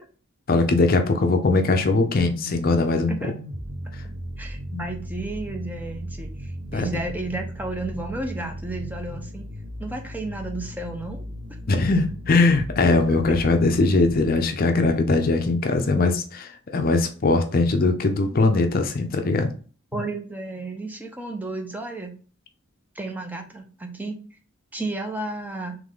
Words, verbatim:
Fala que daqui a pouco eu vou comer cachorro quente, se engorda mais um pouco. Tadinho, gente. Eles Tá? deve- Ele deve ficar olhando igual meus gatos. Eles olham assim, não vai cair nada do céu, não? É, o meu cachorro é desse jeito. Ele acha que a gravidade aqui em casa é mais, é mais potente do que do planeta, assim, tá ligado? Pois é, eles ficam doidos. Olha, tem uma gata aqui que ela